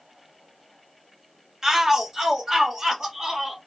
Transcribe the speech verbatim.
Ow, ow, ow, ow, ow.